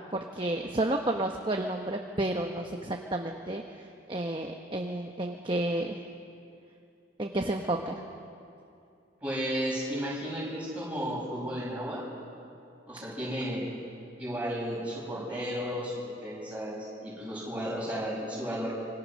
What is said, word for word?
porque solo conozco el nombre, pero no sé exactamente eh, en, en, qué, en qué se enfoca. Pues imagina que es como fútbol en agua, o sea, tiene igual su portero, sus defensas y pues los jugadores, o sea, el jugador